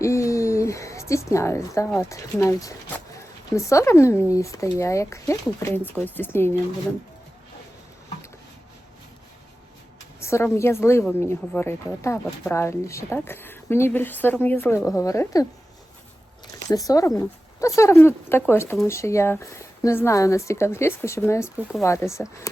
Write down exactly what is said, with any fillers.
І стісняюсь, да, от навіть не соромно мені стає, а як, як українською стіснення буде? Сором'язливо мені говорити, отак от правильніше, так? Мені більш сором'язливо говорити, не соромно. Та соромно також, тому що я не знаю настільки англійську, щоб нею спілкуватися.